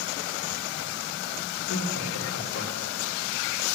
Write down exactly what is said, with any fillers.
(no speech)